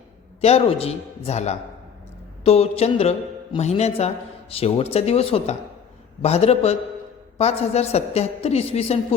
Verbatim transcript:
त्या रोजी झाला. तो चंद्र महिन्याचा शेवटचा दिवस होता. भाद्रपद पाच हजार सत्याहत्तर इसवी सन